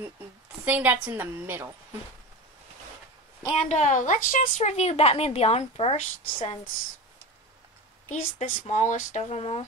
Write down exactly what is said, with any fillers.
thing that's in the middle. And uh, let's just review Batman Beyond first, since he's the smallest of them all.